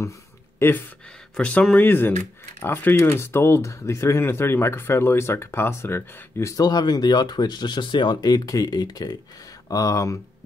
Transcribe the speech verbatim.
If for some reason, after you installed the three hundred thirty microfarad low A C R capacitor, you're still having the yaw twitch, let's just say on eight K, eight K. Um,